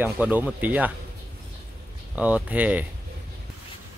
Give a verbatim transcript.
Em có đố một tí à? Ờ thể